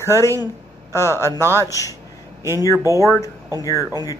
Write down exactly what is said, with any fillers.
cutting uh, a notch in your board on your on your